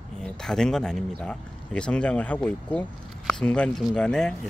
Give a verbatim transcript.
예, 다 된 건 아닙니다. 이렇게 성장을 하고 있고 중간중간에